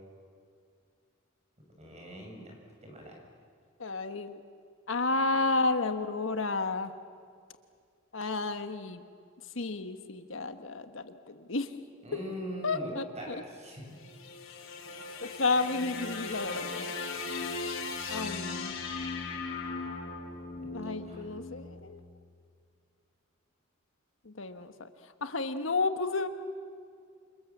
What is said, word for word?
Niente, qué mala. Ay. Ah, la Aurora. Ay, sí, sí, ya, ya, ya lo entendí. Mm, dale. Estaba muy difícil, la verdad. Ay, no. Ay, yo no sé. De ahí vamos a ver. Ay, no, puse